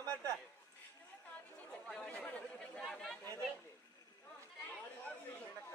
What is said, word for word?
വരട്ടെ.